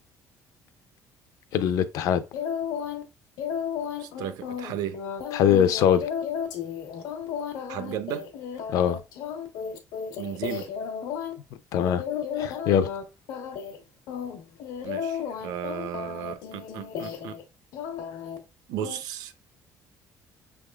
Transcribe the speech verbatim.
الاتحاد. اشتراك الاتحاد ايه؟ الاتحاد السعودي. اتحاد جدة. اه بنزيما. تمام يلا. ماشي آه... م- م- م- م. بص